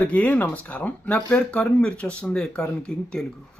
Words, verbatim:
అందరికీ నమస్కారం. నా పేరు కరుణ్. మీరు చూస్తుంది కరుణ్ కింగ్ తెలుగు.